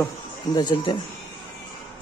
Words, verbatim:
अंदर चलते हैं।